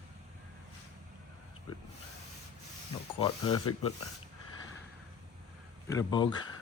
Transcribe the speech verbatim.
Not quite perfect, but a bit of bog.